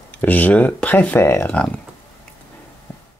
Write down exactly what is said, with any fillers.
Je préfère.